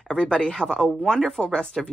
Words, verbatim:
Everybody have a wonderful rest of your